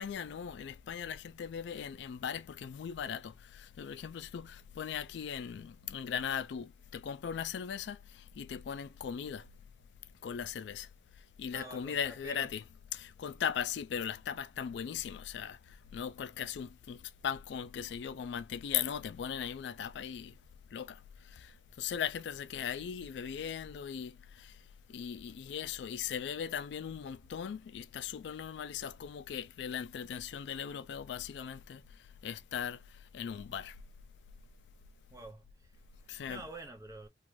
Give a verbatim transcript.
España no, en España la gente bebe en, en bares porque es muy barato. Por ejemplo, si tú pones aquí en, en Granada, tú te compras una cerveza y te ponen comida con la cerveza. Y la ah, comida es gratis. Con tapas, sí, pero las tapas están buenísimas. O sea, no es cualquier un, un pan con, qué sé yo, con mantequilla. No, te ponen ahí una tapa ahí loca. Entonces la gente se queda ahí bebiendo y, y, y eso. Y se bebe también un montón y está súper normalizado. Es como que la entretención del europeo básicamente es estar en un bar. Wow. Sí. No, bueno, pero